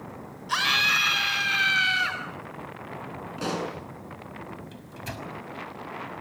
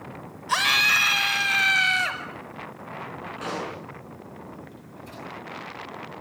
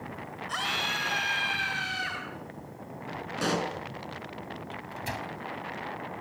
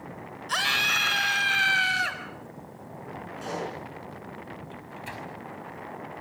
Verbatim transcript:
(no speech)